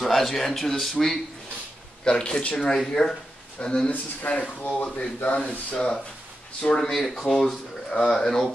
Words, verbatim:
So as you enter the suite, got a kitchen right here, and then this is kind of cool. What they've done is uh, sort of made it closed uh, and open.